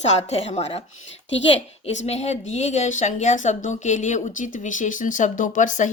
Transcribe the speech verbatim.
साथ है हमारा, ठीक है। इसमें है दिए गए संज्ञा शब्दों के लिए उचित विशेषण शब्दों पर सही